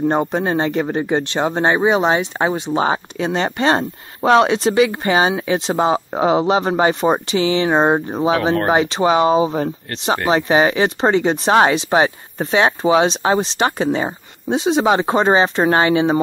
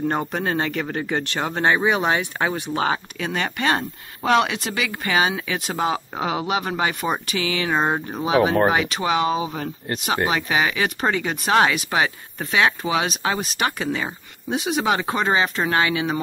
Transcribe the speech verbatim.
open and I give it a good shove, and I realized I was locked in that pen. Well, it's a big pen. It's about uh, eleven by fourteen or eleven oh, by twelve and something big. like that. It's pretty good size, but the fact was I was stuck in there. This is about a quarter after nine in the morning.